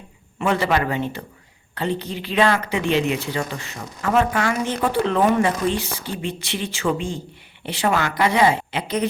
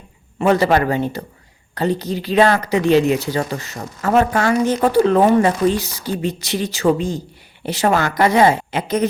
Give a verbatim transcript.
বলতে পারবেনি তো, খালি কিরকিরা আঁকতে দিয়ে দিয়েছে যত সব। আবার কান দিয়ে কত লোম দেখো, ইস কি বিচ্ছিরি ছবি, এসব আঁকা যায়? এক এক